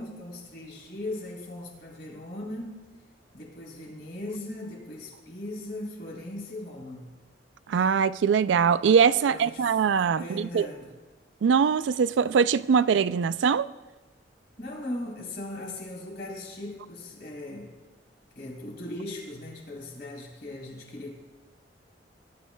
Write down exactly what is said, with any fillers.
Ficamos três dias, aí fomos para Verona, depois Veneza, depois Pisa, Florença e Roma. Ai, que legal. E essa, Aí essa... foi andando. Nossa, vocês foi, foi tipo uma peregrinação? Não, não, são assim os lugares típicos, é, é, tu- turísticos, né, de cada cidade que a gente queria